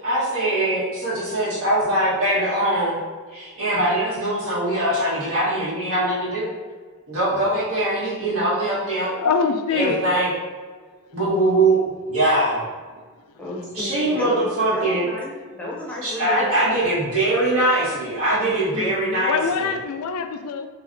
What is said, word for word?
I said such and such. I was like, baby, um, everybody else doing something. We all trying to get out of here. You ain't got nothing to do. Go go back there and you know help them. Oh shit. Everything. Boo boo boo. Yeah. Oh, she motherfucking. That was a nice. I, I did it very nicely. I did it very nicely. What, what happened? What happened, sir?